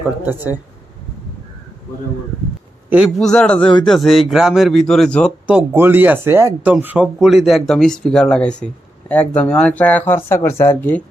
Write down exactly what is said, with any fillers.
করতেছে। এই পূজাটা যে হইতেছে এই গ্রামের ভিতরে যত গলি আছে একদম সব গলিতে একদম স্পিকার লাগাইছে, একদম অনেক টাকা খরচা করছে আর কি।